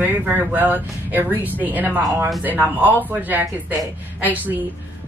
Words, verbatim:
very, very well. It reached the end of my arms, and I'm all for jackets that actually